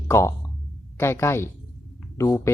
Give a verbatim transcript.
เกาะใกล้ๆดูเป็น